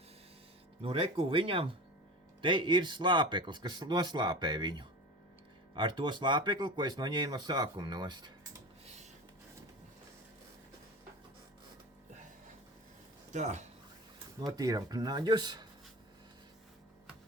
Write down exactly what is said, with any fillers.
Nu, reku viņam te ir slāpeklis, kas noslāpē viņu. Ar to slāpekli, ko es noņēmu no sākuma nost. Tā, notīram knaģus.